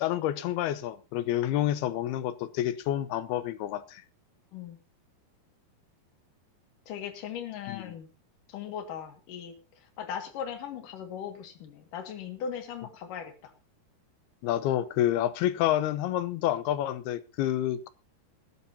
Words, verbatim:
다른 걸 첨가해서 그렇게 응용해서 먹는 것도 되게 좋은 방법인 것 같아. 음, 되게 재밌는 음, 정보다. 이, 아, 나시고랭 한번 가서 먹어보고 싶네. 나중에 인도네시아 한번 가봐야겠다. 나도 그 아프리카는 한 번도 안 가봤는데 그